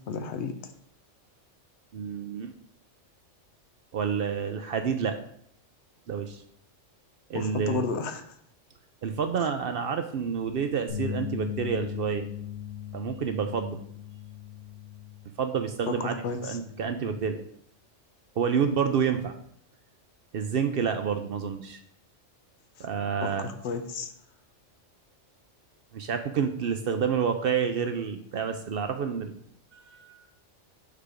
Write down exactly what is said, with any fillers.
ولا الحديد؟ مم. ولا الحديد؟ لا، ده وش والفضة ال- برضه لا. الفضة. انا أنا عارف انه ليه تأثير انتي بكتيريال شوية، فممكن يبقى الفضة. الفضة بيستخدم فكر عادي في كويس. أنت- كأنتي بكتيريال. هو اليود برضه ينفع. الزنك لا برضه ما اظنش. فمش فكر كويس. عارف، ممكن الاستخدام الواقعي غير ال... بتاع، بس اللي اعرفه ان ال-